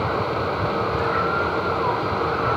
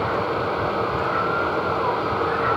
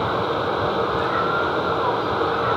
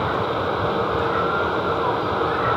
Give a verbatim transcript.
(no speech)